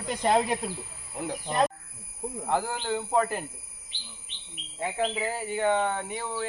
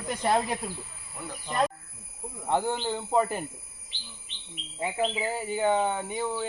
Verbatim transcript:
ಶಾವಿಗೆ ತುಂಡು ಅದು ಒಂದು ಇಂಪಾರ್ಟೆಂಟ್. ಯಾಕಂದ್ರೆ ಈಗ ನೀವು